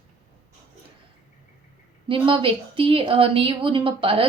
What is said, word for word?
ನಿಮ್ಮ ವ್ಯಕ್ತಿ ನೀವು ನಿಮ್ಮ ಪರ